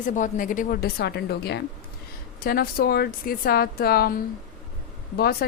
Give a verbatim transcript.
से बहुत नेगेटिव और डिसहार्टेंड हो गया है। टेन ऑफ सोर्ड्स के साथ um, बहुत सारी